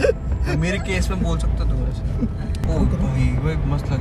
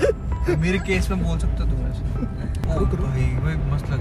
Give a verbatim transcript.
मेरे केस में बोल सकते हो तुम ऐसे। ओ भाई भाई मस्त लग